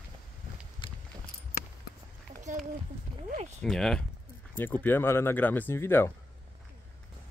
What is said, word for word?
A to go kupiłeś? Nie, nie kupiłem, ale nagramy z nim wideo.